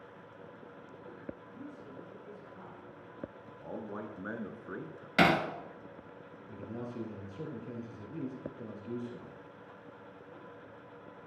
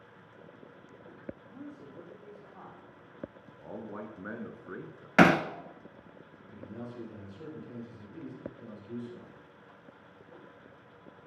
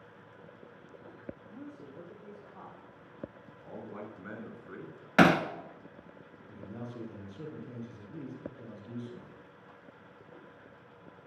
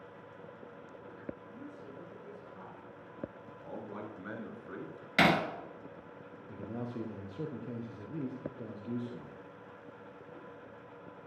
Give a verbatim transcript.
All white men are free. You can now see that in certain cases at least, it does do so.